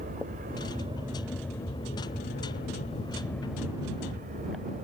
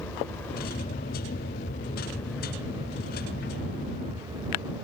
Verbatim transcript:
(no speech)